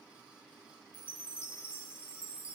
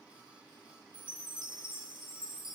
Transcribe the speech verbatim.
(no speech)